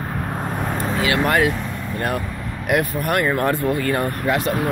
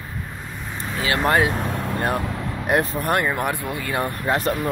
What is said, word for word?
You know, might as, you know, if we're hungry, might as well, you know, grab something